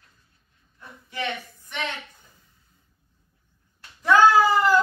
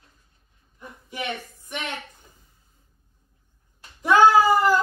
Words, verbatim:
Yes, set.